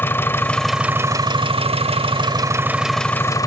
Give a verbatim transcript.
(no speech)